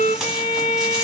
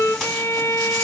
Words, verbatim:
(no speech)